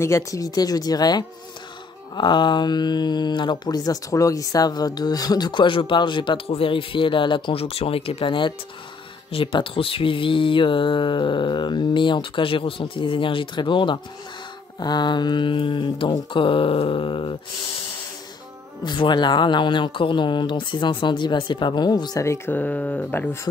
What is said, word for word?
négativité, je dirais. Euh, alors pour les astrologues, ils savent de, de quoi je parle. J'ai pas trop vérifié la, la conjonction avec les planètes. J'ai pas trop suivi, euh, mais en tout cas j'ai ressenti des énergies très lourdes. Euh, donc euh, voilà, là on est encore dans, dans ces incendies, bah c'est pas bon. Vous savez que bah, le feu